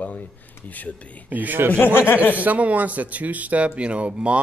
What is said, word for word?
Well, you should be. You should. If someone wants a two-step, you know, mom.